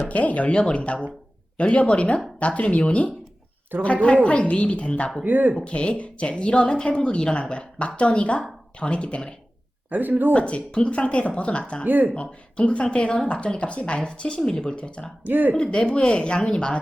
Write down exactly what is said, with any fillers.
이렇게 열려버린다고. 열려버리면 나트륨 이온이 팔팔팔 유입이 된다고. 예. 오케이. 자, 이러면 탈분극이 일어난 거야. 막전이가 변했기 때문에. 알겠습니다. 맞지? 분극 상태에서 벗어났잖아. 예. 어, 분극 상태에서는 막전이 값이 마이너스 칠십 밀리볼트였잖아. 예. 근데 내부에 양윤이 많아.